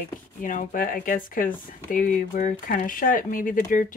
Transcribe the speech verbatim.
like, you know, but I guess because they were kind of shut, maybe the dirt